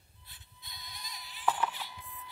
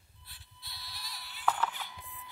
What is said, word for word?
(no speech)